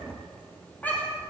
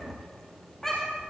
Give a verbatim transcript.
(no speech)